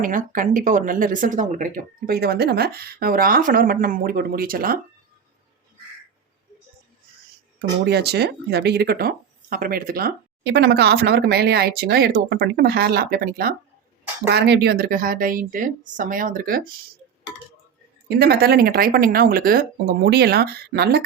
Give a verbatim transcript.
பண்ணிங்கன்னா கண்டிப்பாக ஒரு நல்ல ரிசல்ட் தான் உங்களுக்கு கிடைக்கும். இப்போ இதை வந்து நம்ம ஒரு ஆஃப் அன் ஹவர் மட்டும் நம்ம மூடி போட்டு மூடி வச்சிடலாம். இப்போ மூடியாச்சு, இது அப்படியே இருக்கட்டும், அப்புறமே எடுத்துக்கலாம். இப்போ நமக்கு ஆஃப் அன் ஹவருக்கு மேலே ஆயிடுச்சுங்க. எடுத்து ஓப்பன் பண்ணிட்டு நம்ம ஹேரில் அப்ளை பண்ணிக்கலாம். பாருங்க எப்படி வந்திருக்கு ஹேர் டைன்ட்டு, செம்மையாக வந்திருக்கு. இந்த மெத்தடில் நீங்கள் ட்ரை பண்ணிங்கன்னா உங்களுக்கு உங்கள் முடியெல்லாம் நல்ல